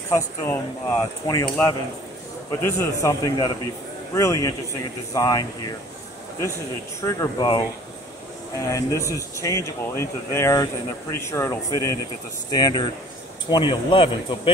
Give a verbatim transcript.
custom uh, twenty eleven, but this is something that'll be really interesting and designed here. This is a trigger bow, and this is changeable into theirs, and they're pretty sure it'll fit in if it's a standard twenty eleven. So